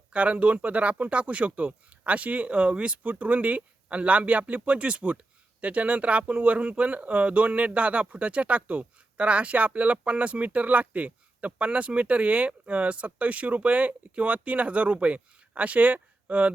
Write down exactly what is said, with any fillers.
कारण दोन पदर आपण टाकू शकतो. अशी वीस फूट रुंदी आणि लांबी आपली पंचवीस फूट. त्याच्यानंतर आपण वरून पण दोन नेट दहा दहा फुटाच्या टाकतो. तर असे आपल्याला पन्नास मीटर लागते. तर पन्नास मीटर हे सत्तावीसशे रुपये किंवा तीन हजार रुपये असे